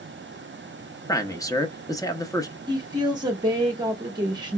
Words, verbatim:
Pardon me, sir. Let's have the first... He feels a vague obligation